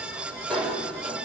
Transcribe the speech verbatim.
(no speech)